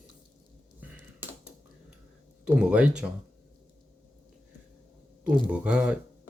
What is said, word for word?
또 뭐가 있죠? 또 뭐가